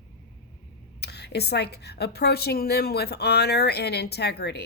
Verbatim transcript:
It's like approaching them with honor and integrity.